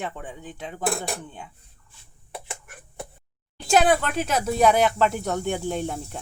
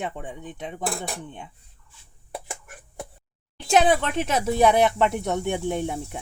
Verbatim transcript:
করে যেটার গন্ধ শুনিয়া। মিক্সচারের গঠিটা দুই আর এক বাটি জল দিয়ে দিলাম এখানে।